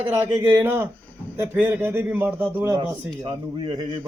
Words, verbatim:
ਕਰਾ ਕੇ ਗਏ ਨਾ ਤੇ ਫੇਰ ਕਹਿੰਦੇ ਵੀ ਮਰਦਾ ਦੋਲਾ ਫਾਸੀ ਆ। ਸਾਨੂੰ ਵੀ ਇਹ